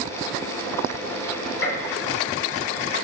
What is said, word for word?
(no speech)